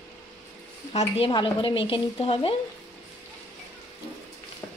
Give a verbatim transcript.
হাত দিয়ে ভালো করে মেখে নিতে হবে।